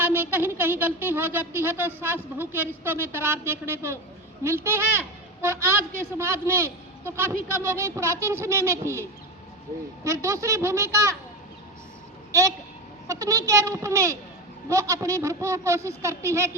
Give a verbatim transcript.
में कहीं न कहीं गलती हो जाती है तो सास बहू के रिश्तों में दरार देखने को मिलती है और आज के समाज में तो काफी कम हो गई, प्राचीन समय में थी। फिर दूसरी भूमिका एक पत्नी के रूप में वो अपनी भरपूर कोशिश करती है कि